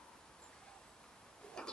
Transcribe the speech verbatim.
(no speech)